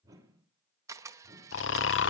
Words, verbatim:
(no speech)